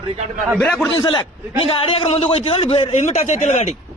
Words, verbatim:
ಬೇರೆ ಕೊಡ್ತೀನಿ ಸಲ ನೀ ಗಾಡಿ ಮುಂದಕ್ಕೆ ಹೋಗ್ತಿದ್ದಲ್ಲಿ ಇನ್ನೂ ಟಚ್ ಐತಿಲ್ಲ ಗಾಡಿ